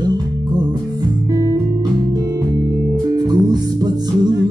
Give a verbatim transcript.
Вкус поцелуй.